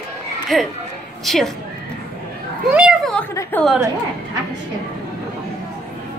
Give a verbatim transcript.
Chill. Meer verwachten dan Lorre. Ja, eigenlijk.